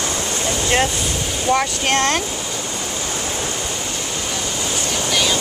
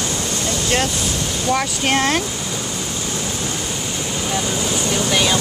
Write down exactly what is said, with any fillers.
It just washed in. That is a steel dam.